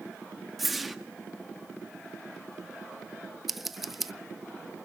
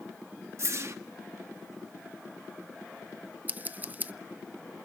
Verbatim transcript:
(no speech)